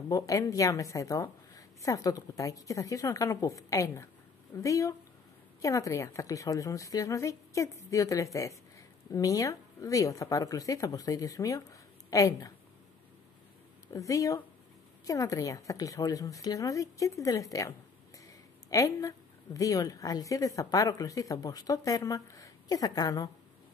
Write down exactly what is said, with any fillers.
μπω ενδιάμεσα εδώ, σε αυτό το κουτάκι και θα αρχίσω να κάνω puff. Ένα, δύο και ένα τρία. Θα κλείσω όλες μου τις φύλλες μαζί και τις δύο τελευταίες. Μία, δύο. Θα πάρω κλωστή, θα μπω στο ίδιο σημείο. Ένα, δύο και ένα τρία. Θα κλείσω όλες μου τις φύλλες μαζί και την τελευταία μου. Ένα, δύο αλυσίδες, θα πάρω κλωστή, θα μπω στο τέρμα και θα κάνω